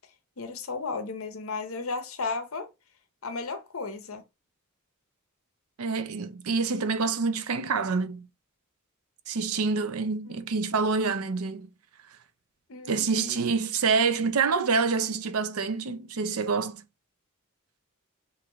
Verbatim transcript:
E era só o áudio mesmo, mas eu já achava a melhor coisa. É, e, e, assim, também gosto muito de ficar em casa, né? Assistindo, é, é o que a gente falou já, né? De, de assistir Uhum. série, filme, até a novela eu já assisti bastante. Não sei se você gosta.